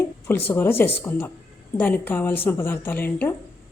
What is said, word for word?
పులుసు కూర చేసుకుందాం. దానికి కావాల్సిన పదార్థాలు ఏంటో